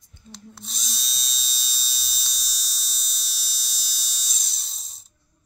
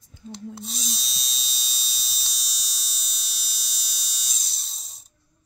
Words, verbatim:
Oh my God.